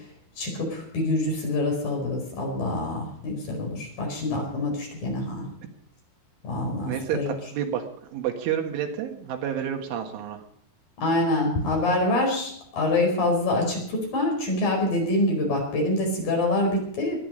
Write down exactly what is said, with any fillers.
çıkıp bir Gürcü sigarası alırız. Allah ne güzel olur. Bak şimdi aklıma düştü gene ha. Vallahi Neyse tabii bir bak, bakıyorum bilete, haber veriyorum sana sonra. Aynen haber ver. Arayı fazla açık tutma. Çünkü abi dediğim gibi bak benim de sigaralar bitti.